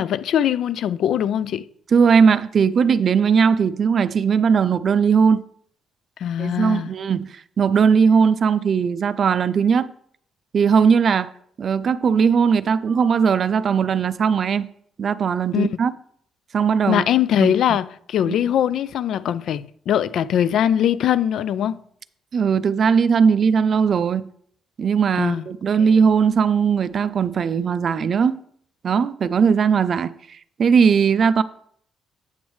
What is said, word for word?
À, vẫn chưa ly hôn chồng cũ đúng không chị? Thưa em ạ, thì quyết định đến với nhau thì lúc này chị mới bắt đầu nộp đơn ly hôn. Thế xong À, ừ, nộp đơn ly hôn xong thì ra tòa lần thứ nhất. Thì hầu như là ờ, các cuộc ly hôn người ta cũng không bao giờ là ra tòa một lần là xong mà em. Ra tòa lần thứ ừ. nhất. Xong bắt Mà đầu em thấy là kiểu ly hôn ấy xong là còn phải đợi cả thời gian ly thân nữa đúng không? ừ, thực ra ly thân thì ly thân lâu rồi. Nhưng mà À, đơn ly hôn xong người ta còn phải hòa giải nữa. Đó, phải có thời gian hòa giải. Thế thì ra tòa